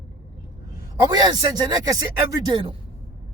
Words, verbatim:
omo yen sense na kase every day no